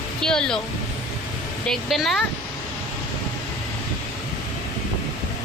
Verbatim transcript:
কি হলো দেখবে না?